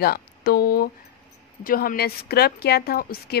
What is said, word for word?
तो जो हमने स्क्रब किया था उसके